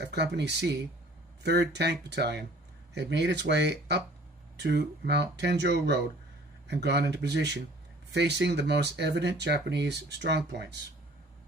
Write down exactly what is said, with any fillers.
of Company C, third Tank Battalion, had made its way up to Mount Tenjo Road and gone into position, facing the most evident Japanese strongpoints.